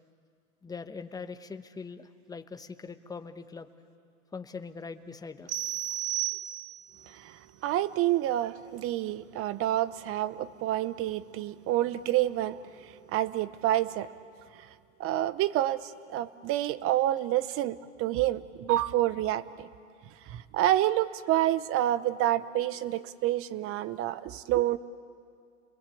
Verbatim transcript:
Their entire exchange feel like a secret comedy club functioning right beside us. I think uh, the uh, dogs have appointed the old grey one as the advisor uh, because uh, they all listen to him before reacting. Uh, he looks wise uh, with that patient expression and uh, slow